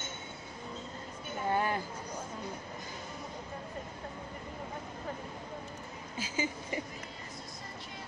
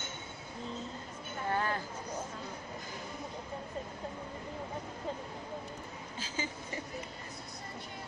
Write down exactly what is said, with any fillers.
À.